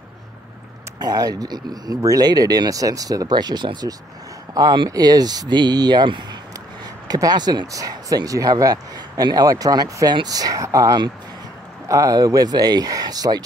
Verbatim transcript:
uh, related in a sense to the pressure sensors, um, is the um, capacitance things. You have a, an electronic fence um, uh, with a slight